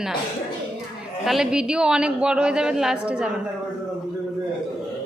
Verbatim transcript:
না, তাহলে ভিডিও অনেক বড় হয়ে যাবে, লাস্টে যাবেন।